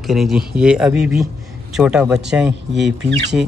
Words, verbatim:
करें जी। ये अभी भी छोटा बच्चा है, ये पीछे